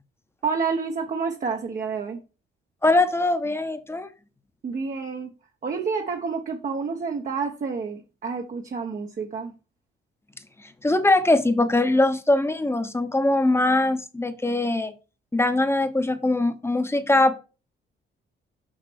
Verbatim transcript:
Hola Luisa, ¿cómo estás el día de hoy? Hola, ¿todo bien? ¿Y tú? Bien. Hoy el día está como que para uno sentarse a escuchar música. Tú supieras que sí, porque los domingos son como más de que dan ganas de escuchar como música